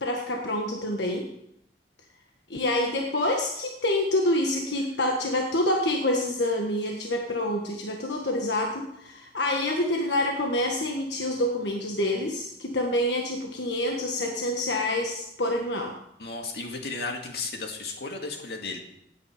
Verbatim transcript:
para ficar pronto também. E aí, depois que tem tudo isso, que tá, tiver tudo ok com esse exame, e ele estiver pronto e tiver tudo autorizado, aí a veterinária começa a emitir os documentos deles, que também é tipo quinhentos, setecentos reais por animal. Nossa, e o veterinário tem que ser da sua escolha ou da escolha dele?